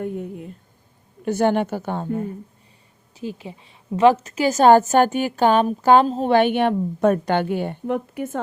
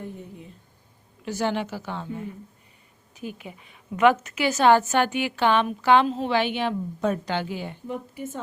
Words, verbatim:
ये ये रोजाना का काम है। ठीक है, वक्त के साथ साथ ये काम कम हुआ है या बढ़ता गया है? वक्त के साथ